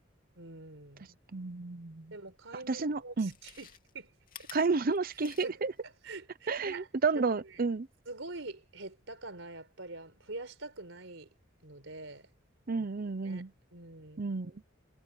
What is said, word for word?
うーん。たしうーん。でも買い物私のうん。も好き。買い物も好き？どんどんうん。すごい減ったかな、やっぱり、あ、増やしたくないので、うんうんうね、ん。うん。うん。